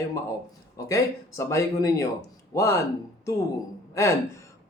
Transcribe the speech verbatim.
mao. Okay? Sabay ko ninyo. One, two, and